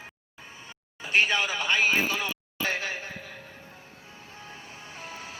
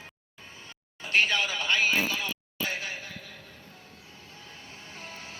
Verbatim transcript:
भतीजा और भाई ये दोनों